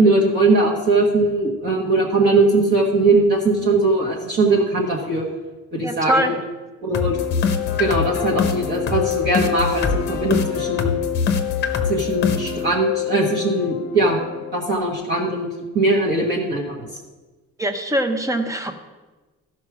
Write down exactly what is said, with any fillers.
Die Leute wollen da auch surfen ähm, oder kommen da nur zum Surfen hin. Das sind schon so, es ist schon sehr bekannt dafür, würde ich ja, sagen. Toll. Und genau, das ist halt auch die, das, was ich so gerne mag, also die Verbindung zwischen, zwischen Strand, äh, zwischen ja, Wasser und Strand und mehreren Elementen einfach ist. Ja, schön, schön.